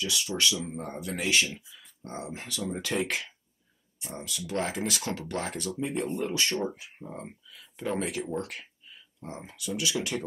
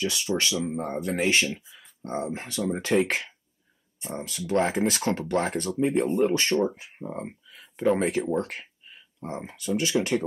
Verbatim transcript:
just for some uh, venation. Um, so I'm going to take uh, some black, and this clump of black is maybe a little short, um, but I'll make it work. Um, so I'm just going to take a